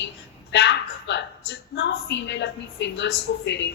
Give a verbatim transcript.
back पर जितना female अपनी फिंगर्स को फेरेगी